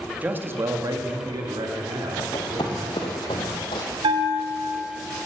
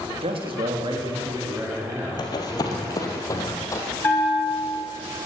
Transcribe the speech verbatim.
Just as well right into the director's mouth as listen to it.